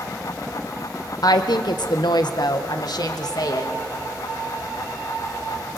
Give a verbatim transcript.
I think it's the noise, though. I'm ashamed to say it.